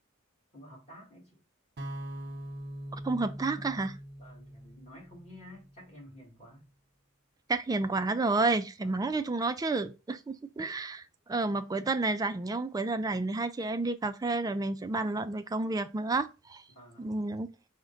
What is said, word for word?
không có hợp tác đấy chị. Không hợp tác á hả? Vâng, kiểu nói không nghe ấy, chắc em hiền quá. Chắc hiền quá rồi, phải mắng cho chúng nó chứ. Ờ mà cuối tuần này rảnh không? Cuối tuần rảnh thì hai chị em đi cà phê rồi mình sẽ bàn luận về công việc nữa. Vâng ạ. Ừ,